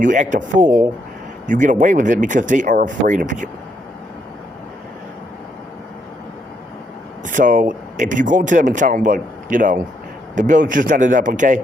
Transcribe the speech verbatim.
You act a fool, you get away with it because they are afraid of you. So if you go to them and tell them, look, you know, the bill's just not enough, okay?